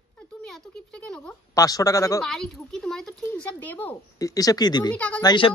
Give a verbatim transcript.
তুমি এত কিপটে কেন গো? পাঁচশো টাকা দেখো বাড়ি ঢুকি তোমারে তো ঠিক হিসাব দেব। হিসাব কি দিবি? না হিসাব